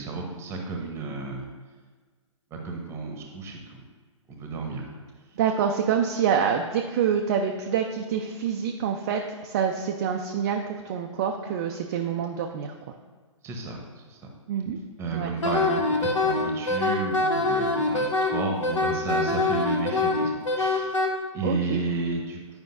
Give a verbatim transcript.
Ça reprend ça comme une, heu, bah, comme quand on se couche et qu'on qu'on peut dormir. D'accord, c'est comme si, heu, dès que tu avais plus d'activité physique, en fait, ça c'était un signal pour ton corps que c'était le moment de dormir, quoi. C'est ça, c'est ça. Mmh mh. Heu, Ouais. comme par exemple quand tu es en voiture ou, heu, quand tu fais du sport, bon bah ça ça fait le même effet, quoi. OK. Et du coup